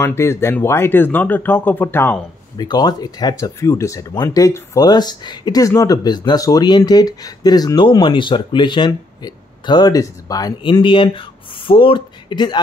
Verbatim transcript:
advantage, then why it is not a talk of a town? Because it has a few disadvantages. First, it is not a business oriented. There is no money circulation. Third, it is by an Indian. Fourth, it is